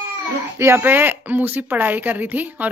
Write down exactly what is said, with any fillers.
यहाँ पे मूसी पढ़ाई कर रही थी और